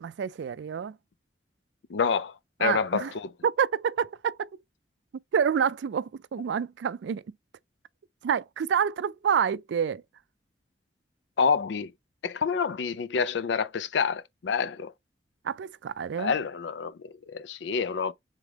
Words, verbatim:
Ma sei serio? No, è una Ah. battuta. Per un attimo ho avuto un mancamento. Dai, cos'altro fai te? Hobby. E come hobby mi piace andare a pescare. Bello, A pescare? bello, no, no, eh, sì, è un hobby.